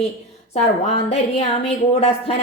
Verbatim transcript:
സർവാന്തര്യാമി കൂടസ്ഥന